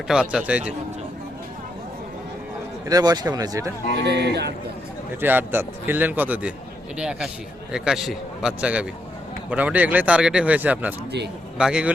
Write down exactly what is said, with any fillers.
একটা বাচ্চা আছে এই যে, এটার বয়স কেমন হয়েছে? এটা এটা আট দাঁত। কিনলেন কত দিয়ে? এটা একাশি। একাশি বাচ্চা গাবি। মোটামুটি এগুলাই টার্গেটে হয়েছে আপনার? জি। বাকিগুলো